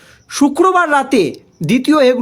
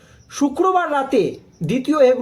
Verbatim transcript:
শুক্রবার রাতে দ্বিতীয়